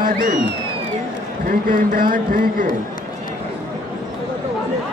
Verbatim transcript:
ठीक है इमरान, ठीक है।